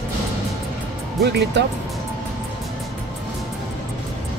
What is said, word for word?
Wigglytuff.